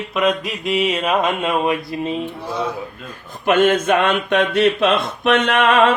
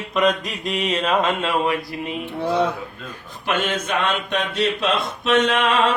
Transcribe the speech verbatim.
پردی ران وجنی خپل ځان ته دې پخپلا